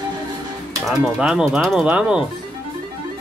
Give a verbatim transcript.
Vamos, vamos, vamos, vamos.